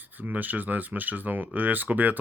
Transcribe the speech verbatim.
Mężczyzna jest mężczyzną, jest kobietą.